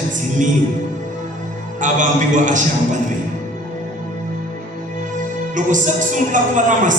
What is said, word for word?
dzimiwa avambiwa axihambaniweni. Loko se ku sungula ku va na